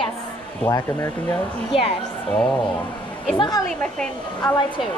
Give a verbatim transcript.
Yes. Black American guys? Yes. Oh. It's not only my friend, I like too.